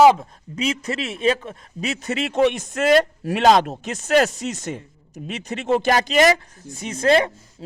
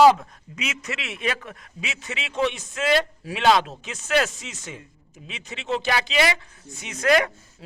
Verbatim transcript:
अब B three एक B three को इससे मिला दो, किससे? सी से। बी थ्री को क्या किए? सी से